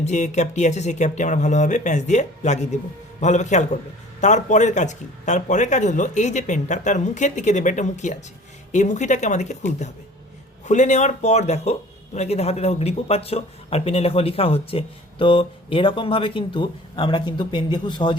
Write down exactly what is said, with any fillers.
যে ক্যাপটি আছে সেই ক্যাপটি আমরা ভালোভাবে প্যাঁচ দিয়ে লাগিয়ে দেবো, ভালোভাবে খেয়াল করবে। তারপরের কাজ কি? তারপরের কাজ হলো এই যে পেনটা তার মুখের দিকে দেবে একটা মুখি আছে, এই মুখিটাকে আমাদেরকে খুলতে হবে। খুলে নেওয়ার পর দেখো তোমরা কিন্তু হাতে দেখো গ্রিপও পাচ্ছ আর পেনে লেখা লেখা হচ্ছে। তো এরকমভাবে কিন্তু আমরা কিন্তু পেন দিয়ে খুব সহজে